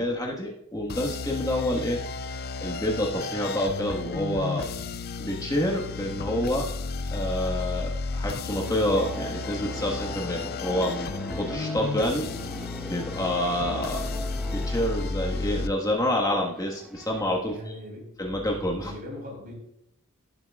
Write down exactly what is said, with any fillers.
الحاجات دي. ومدرس الكيمياء ده هو الايه اللي بيبدا تصنيع بقى وكده، وهو بيتشهر بان هو آه حاجه خرافيه يعني بنسبه تسعة وتسعين بالمية. هو من كتر شطارته يعني بيبقى بيتشهر زي ايه زي زي نار على العالم، بيسمع على طول في المجال كله.